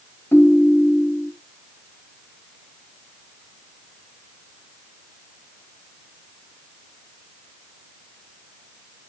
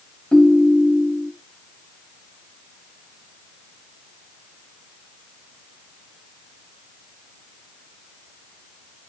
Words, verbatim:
(no speech)